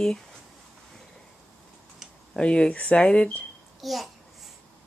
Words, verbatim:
Are you excited? Yes.